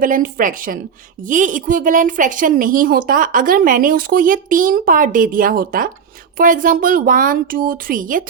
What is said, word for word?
Equivalent fraction. ये equivalent fraction नहीं होता अगर मैंने उसको ये तीन पार्ट दे दिया होता। For example one two three, ये